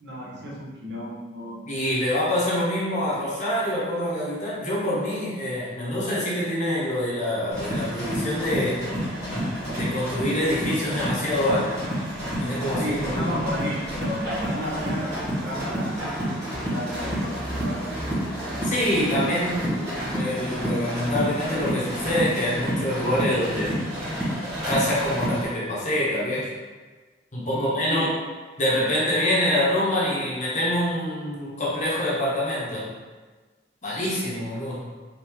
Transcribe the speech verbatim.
Y le va a pasar lo mismo a Rosario, a Córdoba Capital. Yo por mí, eh, Mendoza sí que tiene lo de la, lo de la prohibición de, de construir edificios demasiado altos. Es como Sí, si, empezamos por ahí, pero la mañana mañana se empezaron a quitar la edificación de Mendoza. sí, también, eh, lamentablemente lo que sucede es que hay muchos lugares donde casas como las que te pasé, tal vez un poco menos, de repente viene, derrumban y metemos un complejo de apartamentos. Malísimo, boludo.